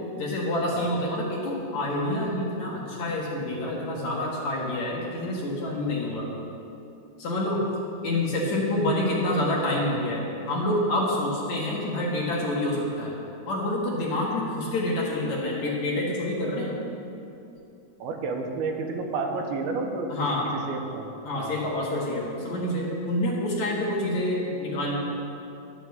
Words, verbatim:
जैसे वो वाला सीन होता है, मतलब ये तो आइडिया ही इतना अच्छा है इस मूवी का, इतना ज़्यादा अच्छा आइडिया है कि किसी ने सोचा ही नहीं होगा। समझ लो इंसेप्शन को बने कितना ज़्यादा टाइम हो गया है। हम लोग अब सोचते हैं कि भाई डेटा चोरी हो सकता है, और वो लोग तो दिमाग में घुस के डेटा चोरी कर रहे हैं, डेटा की चोरी कर रहे हैं। और क्या उसमें किसी को पासवर्ड चाहिए था ना, तो हाँ किसी सेफ हाँ सेफ का पासवर्ड चाहिए, समझ लीजिए उनने उस टाइम पे वो चीज़ें निकाली।